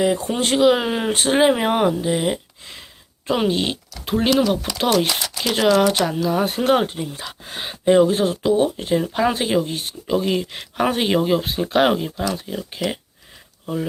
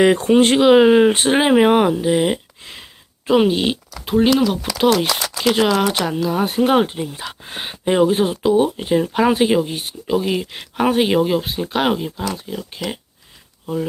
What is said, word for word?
네, 공식을 쓰려면 네, 좀 이 돌리는 법부터 익숙해져야 하지 않나 생각을 드립니다. 네, 여기서도 또 이제 파란색이 여기 여기 파란색이 여기 없으니까 여기 파란색 이렇게 올려